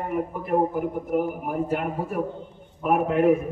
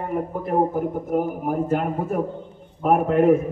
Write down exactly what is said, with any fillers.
લગભગ એવો પરિપત્ર મારી જાણ મુજબ બહાર પાડ્યો છે.